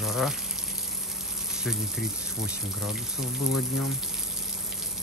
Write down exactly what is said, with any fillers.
Жара. Сегодня тридцать восемь градусов было днем.